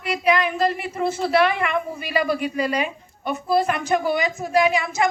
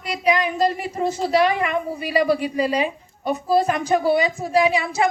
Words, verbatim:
त्या angle me through सुद्धा ह्या मूवीला बघितलेलं आहे. ऑफकोर्स आमच्या गोव्यात सुद्धा आणि आमच्या